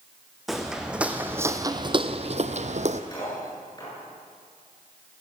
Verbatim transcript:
(no speech)